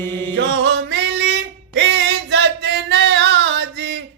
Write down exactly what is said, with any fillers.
जो मिली इज्जत नयाजी